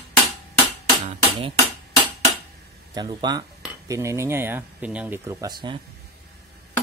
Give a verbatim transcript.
Nah ini jangan lupa pin ininya ya, pin yang di grupasnya.